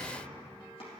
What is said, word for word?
(no speech)